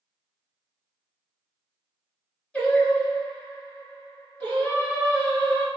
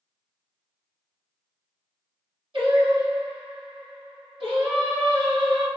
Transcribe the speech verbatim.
(no speech)